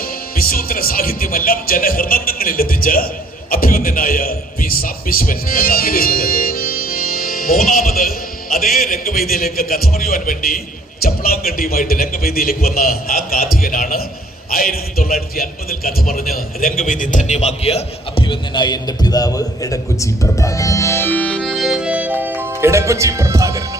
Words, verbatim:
വിശൂദ്ര സാഹിത്യമെല്ലാം ജനഹൃദയങ്ങളിൽ എത്തിച്ച് അഭ്യുന്നനായ വി സാംബശിവൻ എന്ന അഭിനയിച്ചത്. മൂന്നാമത് അതേ രംഗവേദിയിലേക്ക് കഥ പറയുവാൻ വേണ്ടി ചപ്പളാങ്കട്ടിയുമായിട്ട് രംഗവേദിയിലേക്ക് വന്ന ആ കാഥികനാണ് ആയിരത്തി തൊള്ളായിരത്തി അൻപതിൽ കഥ പറഞ്ഞ് രംഗവേദി ധന്യമാക്കിയ അഭിവന്ദനായ എന്റെ പിതാവ് എടക്കൊച്ചി പ്രഭാകരൻ. എടക്കൊച്ചി പ്രഭാകരൻ